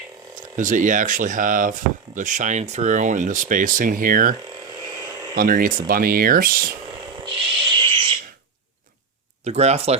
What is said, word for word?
is that you actually have the shine through and the spacing here underneath the bunny ears. The Graflex